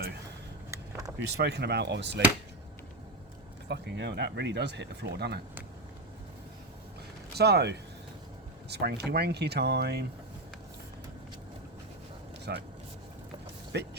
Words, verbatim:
We've spoken about, obviously. Fucking hell, that really does hit the floor, doesn't it? So, swanky wanky time. So, bitch.